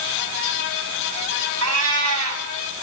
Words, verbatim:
(no speech)